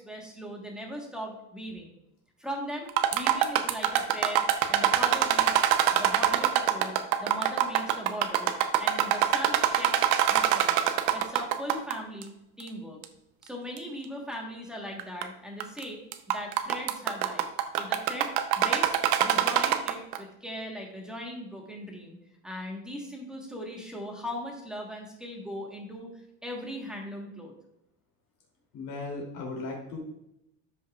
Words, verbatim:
were slow, they never stopped weaving. From them, weaving is like a prayer, and the father makes the bottle of soul, the mother makes the bottle, and the son takes the soul. It's a full family teamwork. So many weaver families are like that, and they say that threads have life. If the thread breaks, we join it with care like a joining broken dream. And these simple stories show how much love and skill go into every handloom cloth. Well, I would like to